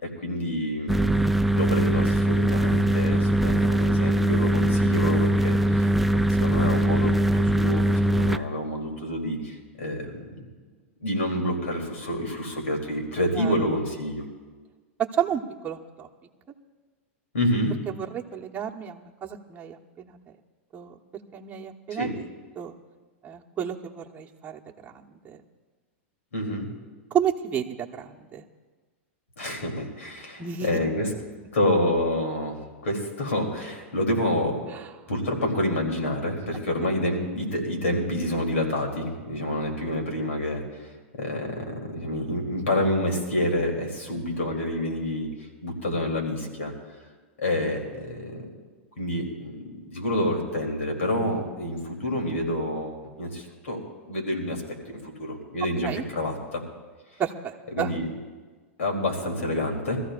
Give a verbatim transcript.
e quindi lo prenderò assolutamente sotto lo consiglio perché secondo me è un modo è un modo tutto di, ehm, di non bloccare il flusso il flusso creati creativo e lo Okay. consiglio. Facciamo un piccolo off topic perché Mh-mh. vorrei collegarmi a una cosa che mi hai appena detto, perché mi hai appena Sì. detto, ehm, quello che vorrei fare da grande. Mh-mh. Come ti vedi da grande? Eh, questo questo lo devo purtroppo ancora immaginare, perché ormai i tem i te i tempi si sono dilatati, diciamo non è più come prima che, ehm, diciamo im imparavi un mestiere e subito magari venivi buttato nella mischia. Ehm, quindi, mhmm, di sicuro dovrò tendere, però in futuro mi vedo innanzitutto vedo il mio aspetto in futuro, mi vedo in giacca e Okay. cravatta e Perfetto. quindi abbastanza elegante.